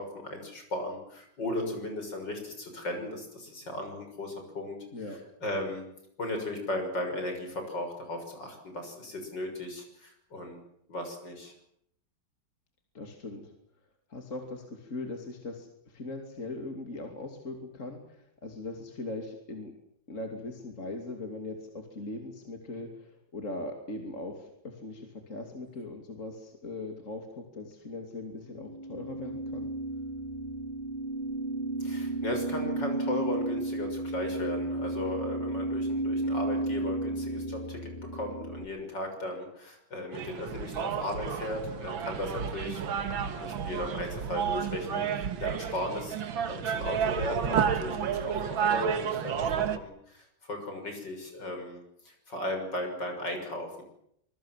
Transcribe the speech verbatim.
einzusparen oder zumindest dann richtig zu trennen. Das, das ist ja auch noch ein großer Punkt. Ja. Ähm, und natürlich beim, beim Energieverbrauch darauf zu achten, was ist jetzt nötig und was nicht. Das stimmt. Hast du auch das Gefühl, dass sich das finanziell irgendwie auch auswirken kann? Also dass es vielleicht in einer gewissen Weise, wenn man jetzt auf die Lebensmittel oder eben auf öffentliche Verkehrsmittel und sowas äh, drauf guckt, dass es finanziell ein bisschen auch teurer werden kann? Ja, es kann, kann teurer und günstiger zugleich werden. Also äh, wenn man durch einen, durch einen Arbeitgeber ein günstiges Jobticket bekommt und jeden Tag dann äh, mit den Öffentlichen auf Arbeit fährt, dann kann das natürlich nicht jeder im Einzelfall durchrechnen. Der Ersparnis zum Auto werden vollkommen richtig, ähm, vor allem beim, beim Einkaufen.